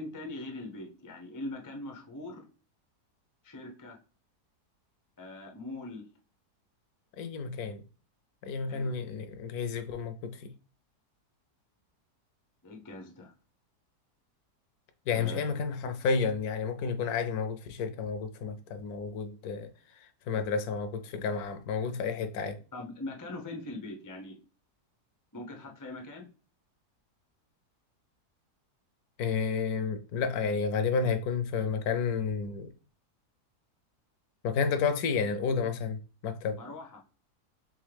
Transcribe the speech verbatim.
تاني غير البيت، يعني ايه المكان مشهور؟ شركة، آه، مول. أي مكان أي مكان ايوه، ن- جايز يكون موجود فيه. ايه الجهاز ده؟ يعني مش أي آه، مكان حرفيا، يعني ممكن يكون عادي موجود في شركة، موجود في مكتب، موجود آه، في مدرسة، موجود في جامعة، موجود في أي حتة عادي. طب مكانه فين في البيت يعني؟ ممكن تحط في اي مكان؟ إيه لا، يعني غالبا هيكون في مكان مكان أنت تقعد فيه، يعني الأوضة مثلا، مكتب. مروحة.